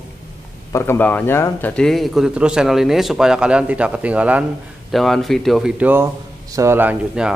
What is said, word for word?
perkembangannya. Jadi ikuti terus channel ini supaya kalian tidak ketinggalan dengan video-video selanjutnya.